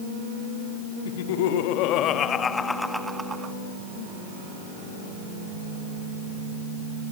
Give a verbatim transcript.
(no speech)